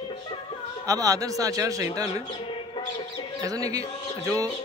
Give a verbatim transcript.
अब आदर्श आचार संहिता में ऐसा नहीं कि जो